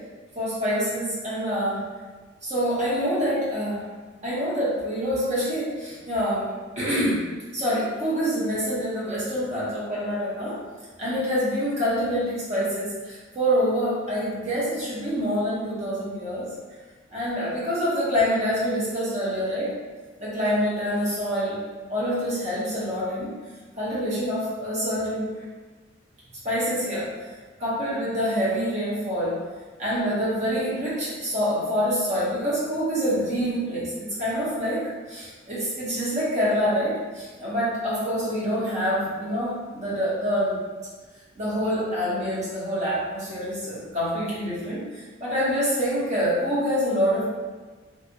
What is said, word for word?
for spices. And uh, so I know that uh, I know that you know especially uh, sorry, Cook is nestled in the western Ghats of Karnataka, and it has been cultivating spices for over, I guess it should be more than two thousand years. And uh, because of the climate, as we discussed earlier, right? The climate and the soil, all of this helps a lot in cultivation of a certain spices here, coupled with the heavy rainfall and the very rich so- forest soil. Because Cook is a green place, it's kind of like it's it's just like Kerala, right? But of course, we don't have you know the the, the the whole ambience, the whole atmosphere is uh, completely different. But I'm just saying, uh, Cook has a lot of